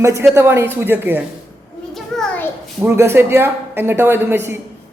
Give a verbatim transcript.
മെച്ചിക്കത്തെ പണി സൂചിയൊക്കെ ഗുൾഗസെറ്റിയ എങ്ങോട്ടാ പോയത് മെസ്സി?